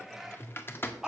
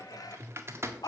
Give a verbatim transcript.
(no speech)